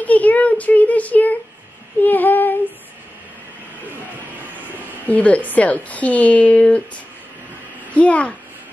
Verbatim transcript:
Get your own tree this year? Yes. You look so cute. Yeah.